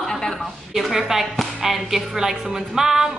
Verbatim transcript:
I bet them all. Be a perfect um, gift for like someone's mom